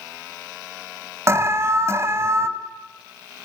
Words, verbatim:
(no speech)